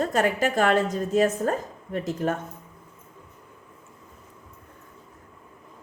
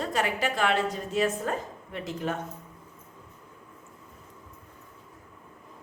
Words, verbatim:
கரெக்டாக கால் இன்ச்சு வித்தியாசத்தில் வெட்டிக்கலாம்.